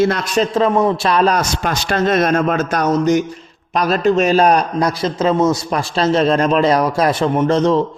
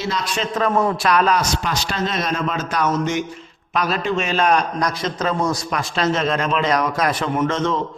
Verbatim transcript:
ఈ నక్షత్రము చాలా స్పష్టంగా కనబడతా ఉంది. పగటి వేళ నక్షత్రము స్పష్టంగా కనబడే అవకాశం ఉండదు.